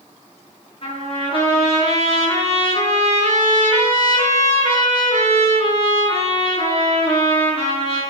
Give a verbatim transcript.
(no speech)